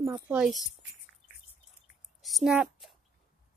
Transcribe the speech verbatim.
My place. Snap.